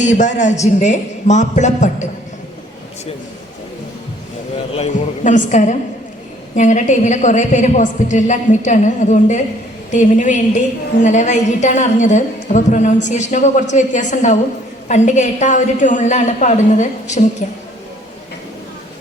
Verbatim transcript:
ദീപരാജിന്റെ മാപ്പിളപ്പാട്ട്. നമസ്കാരം. ഞങ്ങളുടെ ടീമിലെ കുറേ പേര് ഹോസ്പിറ്റലിൽ അഡ്മിറ്റാണ്. അതുകൊണ്ട് ടീമിന് വേണ്ടി ഇന്നലെ വൈകിട്ടാണ് അറിഞ്ഞത്. അപ്പോൾ പ്രൊനൗൺസിയേഷനൊക്കെ കുറച്ച് വ്യത്യാസം ഉണ്ടാവും. പണ്ട് കേട്ട ആ ഒരു ട്യൂണിലാണ് പാടുന്നത്. ക്ഷമിക്കാം.